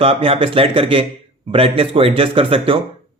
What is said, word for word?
तो आप यहाँ पे स्लाइड करके ब्राइटनेस को एडजस्ट कर सकते हो।